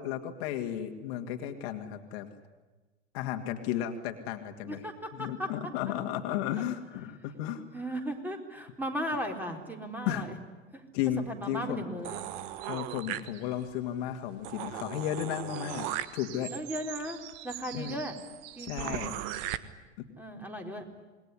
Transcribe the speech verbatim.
เราก็ไปเมืองใกล้ๆกันนะครับแต่อาหารการกินเราแตกต่างกันจังเลย มาม่าอร่อยค่ะจีนมาม่าอร่อยจริงสัมผัสมาม่าเป็นหนึ่งมือผมผมก็ลองซื้อมาม่าเขามากินขอให้เยอะด้วยนะมาม่าถูกด้วยเยอะนะราคาดีด้วยใช่อร่อยด้วย